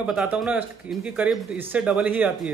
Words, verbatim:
बताता हूँ ना, इनकी करीब इससे डबल ही आती है।